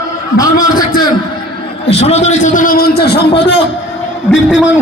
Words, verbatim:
বারবার দেখছেন সনাতনী চেতনা মঞ্চের সম্পাদক দীপ্তিমান